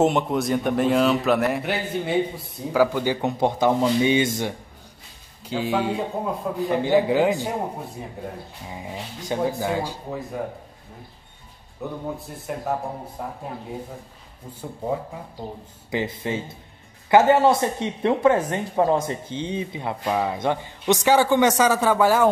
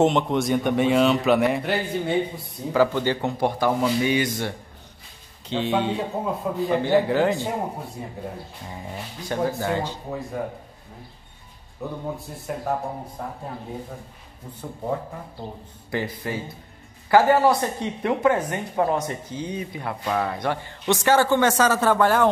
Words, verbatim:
com uma cozinha também uma cozinha ampla, né? três e meio por cima. Para poder comportar uma mesa. Que a família, como a família, família é grande, grande, tem que ser uma cozinha grande. É, não isso é pode verdade. Ser uma coisa, né? Todo mundo se sentar para almoçar, tem a mesa, o suporte para todos. Perfeito. Cadê a nossa equipe? Tem um presente para a nossa equipe, rapaz. Olha, os caras começaram a trabalhar